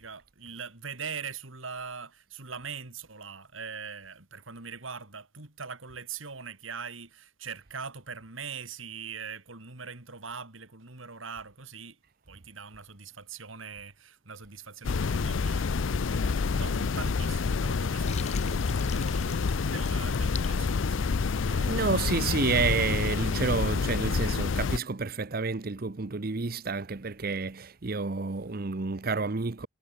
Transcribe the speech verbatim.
il vedere sulla, sulla mensola, eh, per quanto mi riguarda, tutta la collezione che hai cercato per mesi, eh, col numero introvabile, col numero raro, così, poi ti dà una soddisfazione, una soddisfazione No, sì, sì, è, ce l'ho- cioè, nel senso, capisco perfettamente il tuo punto di vista, anche perché io ho un, un caro amico